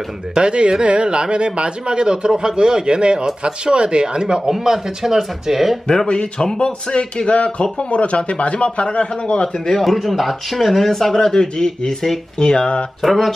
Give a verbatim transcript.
근데 자 이제 얘는 라면에 마지막에 넣도록 하고요. 얘네 어, 다 치워야 돼. 아니면 엄마한테 채널 삭제. 네, 여러분 이 전복 새끼가 거품으로 저한테 마지막 발악을 하는 것 같은데요. 불을 좀 낮추면은 싸그라들지 이 새끼야. 자, 여러분